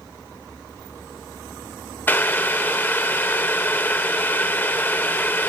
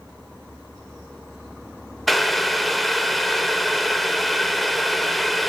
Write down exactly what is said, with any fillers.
(no speech)